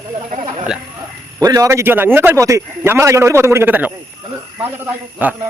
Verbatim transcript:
അല്ല ഒരു ലോകം ചുറ്റി വന്നാൽ നിങ്ങൾക്ക് ഒരു പോത്ത് നമ്മളെ കൈകൊണ്ട് ഒരു പോത്തും കൂടി നിങ്ങൾക്ക് തരണം. ആ